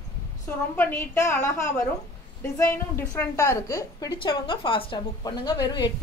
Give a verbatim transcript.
So ரொம்ப நீட்டாக அழகாக வரும். டிசைனும் டிஃப்ரெண்ட்டாக இருக்குது. பிடிச்சவங்க ஃபாஸ்ட்டாக புக் பண்ணுங்கள். வெறும் எட்